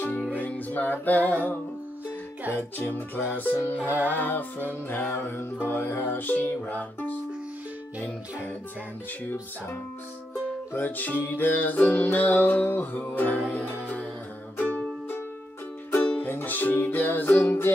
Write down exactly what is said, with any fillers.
she rings my bell. Got gym class in half an hour, and boy how she rocks in Keds and tube socks. But she doesn't know who I am, and she doesn't